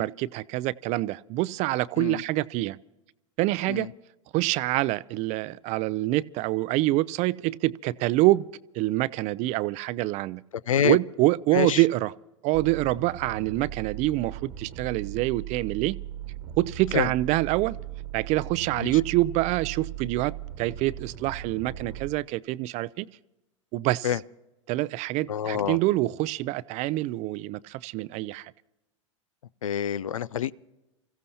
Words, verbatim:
ماركتها كذا الكلام ده، بُص على كل إمم. حاجة فيها. تاني إمم. حاجة خُش على ال على النت أو أي website اكتب كتالوج المكنة دي أو الحاجة اللي عندك، تمام، واب و واقعد ماشي. اقرا، اقعد اقرا بقى عن المكنة دي والمفروض تشتغل إزاي وتعمل إيه، خُد فكرة فاهم. عنها الأول، بعد كده خُش على ماشي. اليوتيوب بقى شوف فيديوهات كيفية إصلاح المكنة كذا، كيفية مش عارف إيه، وبس. فاهم. تلا الحاجات الحاجتين آه. دول وخُش بقى اتعامل وما تخافش من أي حاجة. حلو، أنا حقيقي